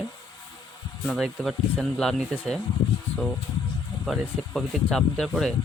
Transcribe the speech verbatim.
আপনারা দেখতে পাচ্ছেন ব্লাড নিতেছে। সো এবারে সেভ কপিতে চাপ দেওয়ার পরে